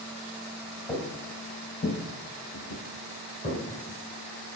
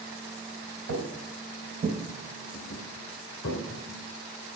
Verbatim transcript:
(no speech)